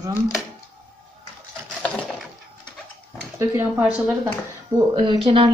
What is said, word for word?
Dökülen parçaları da bu e, kenar